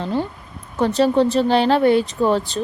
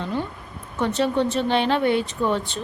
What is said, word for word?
కొంచెం కొంచెంగా అయినా వేయించుకోవచ్చు.